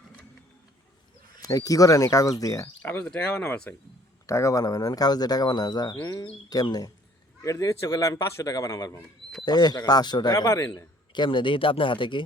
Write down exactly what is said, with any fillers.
কি করে নি কাগজ দিয়া কাগজ দিয়ে টাকা বানাবার চাই টাকা বানাবেন মানে কাগজ দিয়ে টাকা বানা যা কেমনে এর দিয়ে ইচ্ছে করলে আমি পাঁচশো টাকা বানাবার পাবো এই পাঁচশো টাকা পারেন কেমনে দেখি তো আপনার হাতে কি